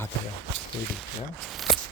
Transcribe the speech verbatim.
하더라. 보이시죠?